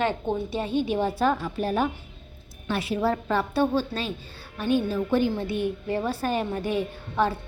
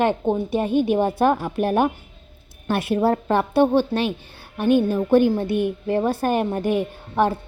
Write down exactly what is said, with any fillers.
कोणत्याही देवाचा आपल्याला आशीर्वाद प्राप्त होत नाही. आणि नोकरीमध्ये, व्यवसायामध्ये, अर्थ